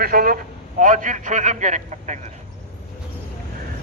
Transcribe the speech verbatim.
olup acil çözüm gerekmektedir.